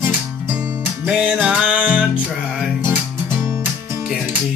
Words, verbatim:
Man, I try, can't be